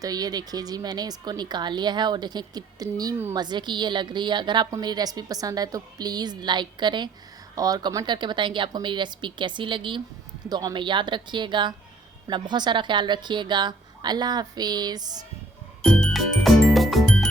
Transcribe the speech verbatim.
तो ये देखिए जी मैंने इसको निकाल लिया है और देखें कितनी मज़े की ये लग रही है। अगर आपको मेरी रेसिपी पसंद आए तो प्लीज़ लाइक करें और कमेंट करके बताएं कि आपको मेरी रेसिपी कैसी लगी। दुआ में याद रखिएगा, अपना बहुत सारा ख्याल रखिएगा। अल्लाह हाफिज़।